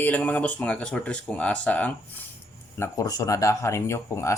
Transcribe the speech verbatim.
ilang mga boss, mga kasorters, kung asa ang nakurso na daha ninyo, kung asa